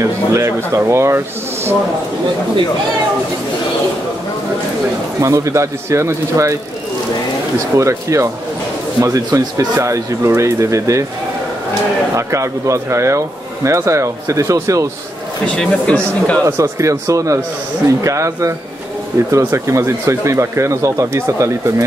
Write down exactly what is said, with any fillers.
Lego Star Wars. Uma novidade esse ano, a gente vai expor aqui, ó, umas edições especiais de Blu-ray e D V D a cargo do Azrael. Né, Azrael? Você deixou os seus... Deixei minhas crianças em casa. As suas criançonas em casa e trouxe aqui umas edições bem bacanas. O Alta Vista tá ali também.